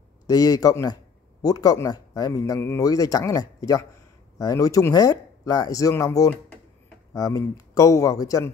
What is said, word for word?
dây cộng này, bút cộng này, đấy mình đang nối dây trắng này, này thấy chưa? Đấy, nối chung hết lại dương năm vôn. À, mình câu vào cái chân